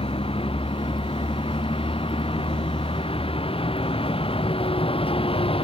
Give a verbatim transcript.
(no speech)